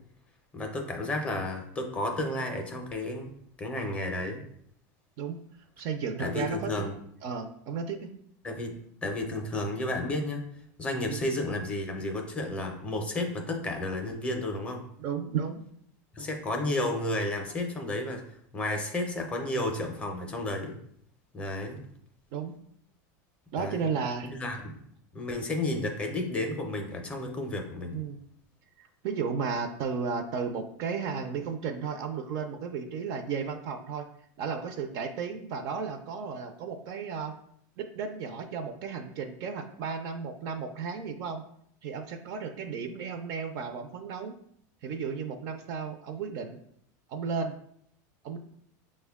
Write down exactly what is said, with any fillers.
và tôi cảm giác là tôi có tương lai ở trong cái cái ngành nghề đấy. Đúng, xây dựng Tại thật vì ra nó thường có thể. thường Ờ ông nói tiếp đi. tại vì tại vì thường thường như bạn biết nhá, doanh nghiệp xây dựng làm gì làm gì có chuyện là một sếp và tất cả đều là nhân viên thôi, đúng không? Đúng đúng. Sẽ có nhiều người làm sếp trong đấy, và ngoài sếp sẽ có nhiều trưởng phòng ở trong đấy. Đấy. Đúng đó, cho Đấy, nên là. nên là mình sẽ nhìn được cái đích đến của mình ở trong cái công việc của mình. Ừ. Ví dụ mà từ à, từ một cái hàng đi công trình thôi, ông được lên một cái vị trí là về văn phòng thôi, đã là một cái sự cải tiến, và đó là có gọi là có một cái à, đích đến nhỏ cho một cái hành trình kế hoạch ba năm, một năm, một tháng gì của ông, thì ông sẽ có được cái điểm để ông neo vào và ông phấn đấu. Thì ví dụ như một năm sau ông quyết định ông lên, ông